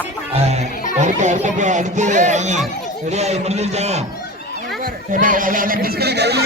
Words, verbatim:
அடுத்த அடுத்த அடுத்து வாங்க ரெடியா முடிஞ்சிருச்சா